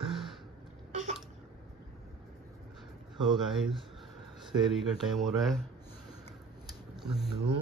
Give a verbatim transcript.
तो गाइस सेरी का टाइम हो रहा है।